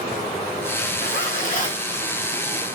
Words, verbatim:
(no speech)